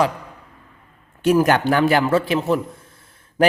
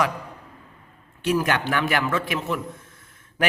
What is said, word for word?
กินกับน้ำยำรสเข้มข้นใน